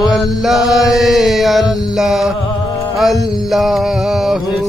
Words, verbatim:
अल्लाह अल्लाह अल्लाह।